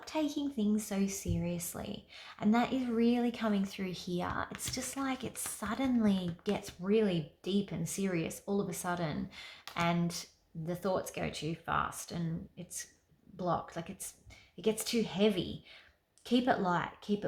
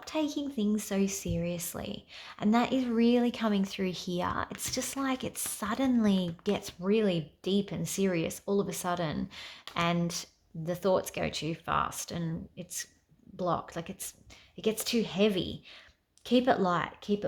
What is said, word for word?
taking things so seriously, and that is really coming through here. It's just like it suddenly gets really deep and serious all of a sudden, and the thoughts go too fast and it's blocked, like it's it gets too heavy. Keep it light, keep